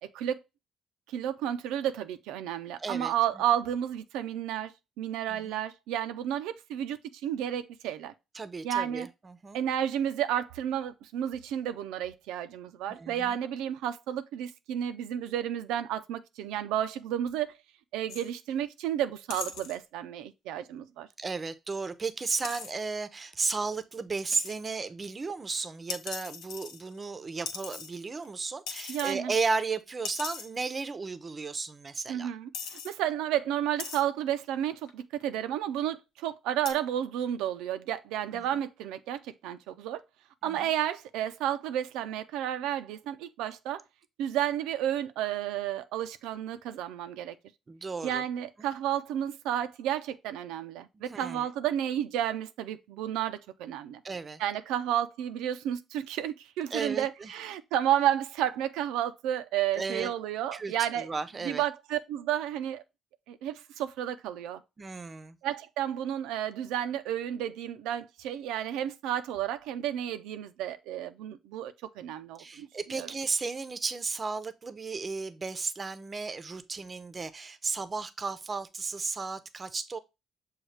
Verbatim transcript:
E, kilo kilo kontrolü de tabii ki önemli ama Evet. al Hı hı. aldığımız vitaminler, Hı hı. mineraller, yani, bunların hepsi vücut için gerekli şeyler. Tabii, tabii. Yani, Hı hı. enerjimizi arttırmamız için de bunlara ihtiyacımız Hı var veya, hı. ne bileyim, hastalık riskini bizim üzerimizden atmak için, yani, bağışıklığımızı, eee, geliştirmek için de bu sağlıklı beslenmeye ihtiyacımız var. Evet, doğru. Peki sen, eee, sağlıklı beslenebiliyor musun ya da bu bunu yapabiliyor musun? Eee, Yani eğer yapıyorsan neleri uyguluyorsun Hı mesela? hı. Mesela, evet, normalde sağlıklı beslenmeye çok dikkat ederim ama bunu çok ara ara bozduğum da oluyor. Ge yani, Hı hı. devam ettirmek gerçekten çok zor Hı ama hı. eğer, eee, sağlıklı beslenmeye karar verdiysem ilk başta düzenli bir öğün, eee, alışkanlığı kazanmam gerekir. Doğru. Yani, Hı. kahvaltımın saati gerçekten önemli ve Hıı. kahvaltıda ne yiyeceğimiz tabii bunlar da çok önemli. Evet. Yani, kahvaltıyı biliyorsunuz Türkiye Evet. kültüründe tamamen bir serpme kahvaltı, eee, şeyi Evet, oluyor. kültür Yani, var, bir evet. baktığımızda, hani, he hepsi sofrada kalıyor. Hıı. Gerçekten bunun, eee, düzenli öğün dediğimden şey, yani, hem saat olarak hem de ne yediğimizde, eee, bun bu çok önemli olduğunu E, düşünüyorum. peki senin için sağlıklı bir, eee, beslenme rutininde sabah kahvaltısı saat kaçta